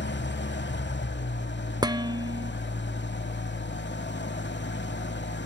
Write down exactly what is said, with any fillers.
(no speech)